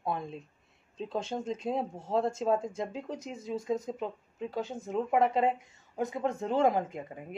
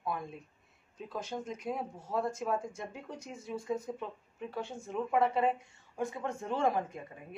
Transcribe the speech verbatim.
Only. Precautions लिखे हुए हैं, बहुत अच्छी बात है। जब भी कोई चीज़ यूज़ करें उसके प्रिकॉशंस ज़रूर पढ़ा करें और उसके ऊपर ज़रूर अमल किया करें।